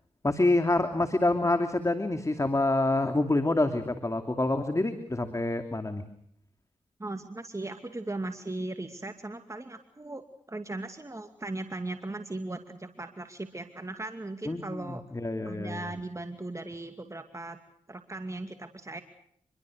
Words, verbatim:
Masih har, masih dalam hari riset dan ini sih sama ngumpulin modal sih Feb kalau aku. Kalau kamu sendiri udah sampai mana nih? Oh, sama sih. Aku juga masih riset sama paling aku rencana sih mau tanya-tanya teman sih buat ajak partnership ya. Karena kan mungkin Hmm, kalau ya ya ya udah ya. dibantu dari beberapa rekan yang kita percaya